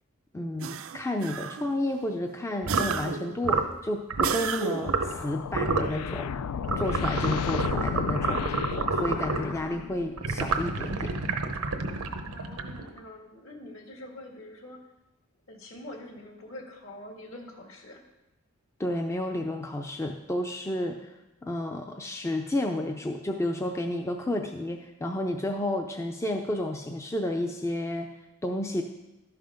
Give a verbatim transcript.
嗯，看你的创意或者是看那个完成度，就不会那么死板的那种，做出来就是做出来的那种，所以感觉压力会小一点点。嗯，那你们就是会，比如说，呃，期末就是你们不会考理论考试？对，没有理论考试，都是呃实践为主。就比如说给你一个课题，然后你最后呈现各种形式的一些东西，